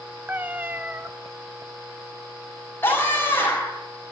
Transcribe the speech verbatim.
(no speech)